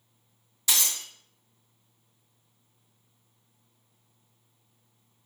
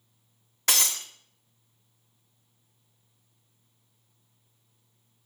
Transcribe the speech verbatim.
(no speech)